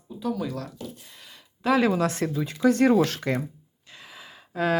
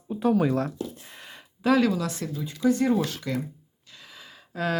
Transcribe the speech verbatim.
утомила. Далі у нас йдуть козірожки.